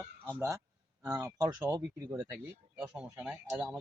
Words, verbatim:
আমরা ফল সহ বিক্রি করে থাকি, তাও সমস্যা নাই। আর আমাদের